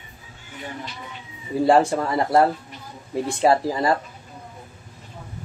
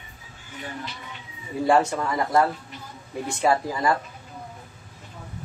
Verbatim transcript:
Yun lang, sa mga anak lang. May diskarte yung anak.